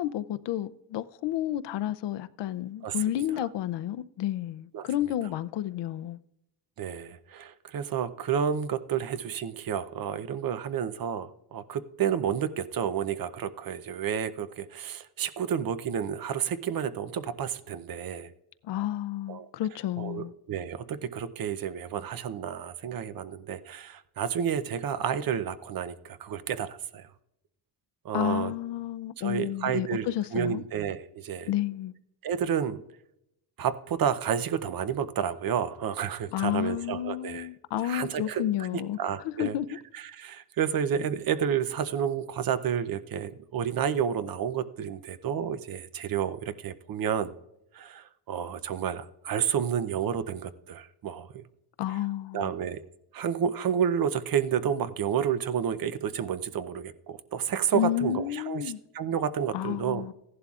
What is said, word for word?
먹어도 너무 달아서 약간 맞습니다. 물린다고 하나요? 네. 그런 경우 맞습니다. 많거든요. 네. 그래서 그런 것들 해 주신 기억 어 이런 걸 하면서 어 그때는 못 느꼈죠. 어머니가 그렇게 이제 왜 그렇게 식구들 먹이는 하루 세 끼만 해도 엄청 바빴을 텐데 아 어 그렇죠. 네 '어떻게 그렇게 이제 매번 하셨나.' 생각해 봤는데 나중에 제가 아이를 낳고 나니까 그걸 깨달았어요. 어 아. 저희 어 네. 아이들 두 어떠셨어요? 명인데 이제 네. 애들은 밥보다 간식을 더 많이 먹더라고요 어 자라면서. 네. 아. 아 한참 크 그렇군요. 크니까. 예. 그래서 이제 애 애들 사 주는 과자들 이렇게 어린아이용으로 나온 것들인데도 이제 재료 이렇게 보면 어 정말 알 수 없는 영어로 된 것들 뭐 아. 그다음에 한국 한글로 적혀 있는데도 막 영어를 적어 놓으니까 이게 도대체 뭔지도 모르겠고 또 색소 같은 거 향신 음. 향료 같은 아. 것들도